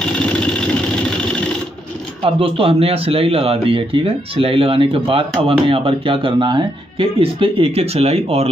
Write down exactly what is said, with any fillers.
अब दोस्तों हमने यहाँ सिलाई लगा दी है, ठीक है। सिलाई लगाने के बाद अब हमें यहाँ पर क्या करना है कि इस पे एक एक सिलाई और